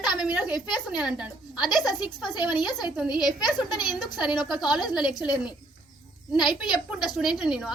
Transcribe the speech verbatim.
ఆమె మీద ఎఫ్ఐఆర్స్ ఉన్నాయని అంటాడు. అదే సార్ సిక్స్ సెవెన్ ఇయర్స్ అవుతుంది ఎఫ్ఐఆర్స్ ఉంటే నేను ఎందుకు సార్ నేను ఒక కాలేజ్లో లెక్చరర్ని నేను అయిపోయి చెప్పుకుంటా స్టూడెంట్ నేను